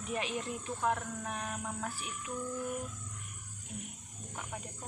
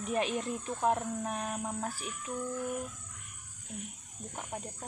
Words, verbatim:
Dia iri itu karena Mamas itu ini buka pada